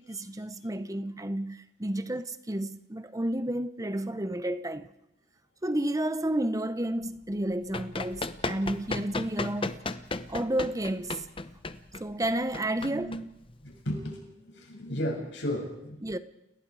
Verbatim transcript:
decisions making and digital skills, but only when played for limited time. So these are some indoor games real examples, and here's a real of outdoor games. So can I add here? Yeah, sure. Yes.